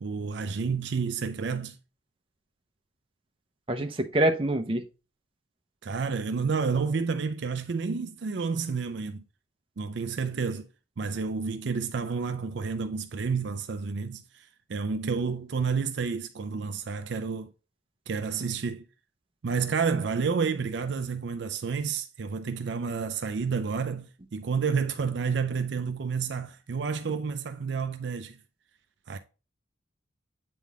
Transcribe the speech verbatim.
O Agente Secreto. Agente Secreto, não vi. Cara, eu não, não, eu não vi também, porque eu acho que nem estreou no cinema ainda. Não tenho certeza. Mas eu vi que eles estavam lá concorrendo a alguns prêmios lá nos Estados Unidos. É um que eu tô na lista aí. Quando lançar, quero, quero assistir. Mas, cara, valeu aí. Obrigado pelas recomendações. Eu vou ter que dar uma saída agora. E quando eu retornar, já pretendo começar. Eu acho que eu vou começar com The Walking Dead.